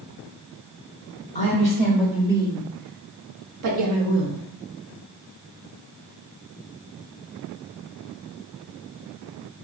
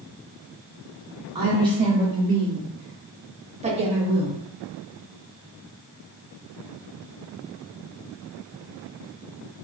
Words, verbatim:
I understand what you mean, but yet I will.